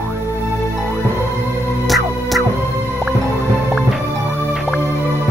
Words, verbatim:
(no speech)